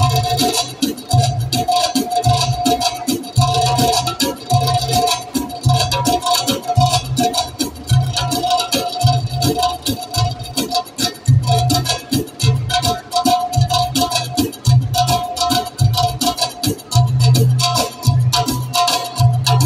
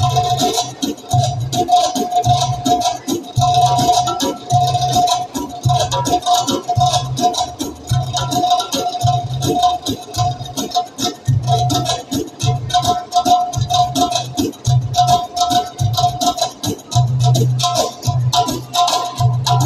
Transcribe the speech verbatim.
(no speech)